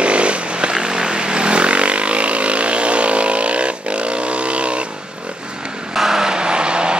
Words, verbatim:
(no speech)